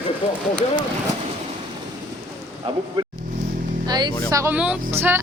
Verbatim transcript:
Allez, ça remonte.